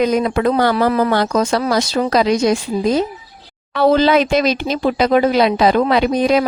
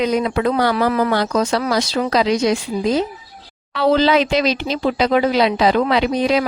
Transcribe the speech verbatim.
వెళ్ళినప్పుడు మా అమ్మమ్మ మా కోసం మష్రూమ్ కర్రీ చేసింది. ఆ ఊళ్ళో అయితే వీటిని పుట్టగొడుగులు అంటారు. మరి మీరే